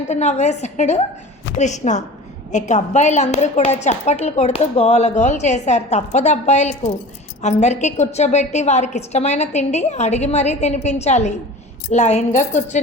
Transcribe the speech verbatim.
అంటూ నవ్వేశాడు కృష్ణ. ఇక అబ్బాయిలు అందరూ కూడా చప్పట్లు కొడుతూ గోల గోల చేశారు. తప్పదు అబ్బాయిలకు, అందరికీ కూర్చోబెట్టి వారికి ఇష్టమైన తిండి అడిగి మరీ తినిపించాలి. లైన్గా కూర్చుని